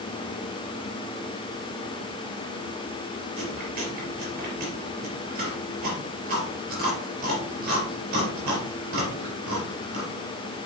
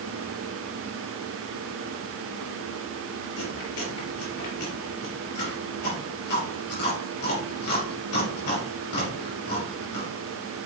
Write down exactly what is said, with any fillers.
(no speech)